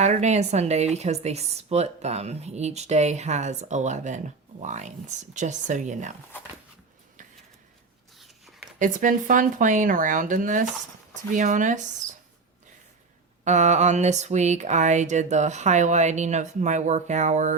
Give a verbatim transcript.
Saturday and Sunday, because they split them, each day has eleven lines, just so you know. It's been fun playing around in this, to be honest. Uh, on this week, I did the highlighting of my work hours.